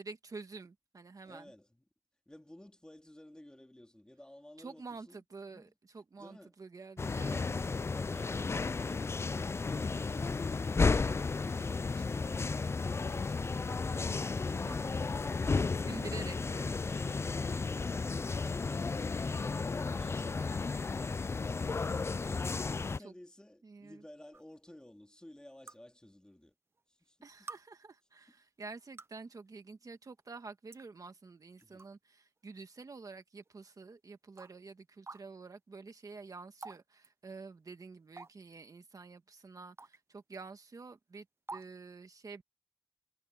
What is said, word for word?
Direkt çözüm. Hani hemen. Evet. Ve bunu tuvalet üzerinde görebiliyorsun. Ya da Almanlara Çok bakıyorsun. mantıklı. Çok Değil mi? mantıklı geldi. Sindirerek. Çok Neredeyse iyi. liberal orta yolu suyla yavaş yavaş çözülür diyor. Gerçekten çok ilginç. Ya çok daha hak veriyorum aslında insanın güdüsel olarak yapısı, yapıları ya da kültürel olarak böyle şeye yansıyor. Ee, dediğin gibi ülkeye, insan yapısına çok yansıyor. Bir e, şey